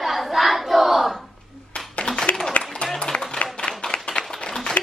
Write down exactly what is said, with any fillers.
Зато.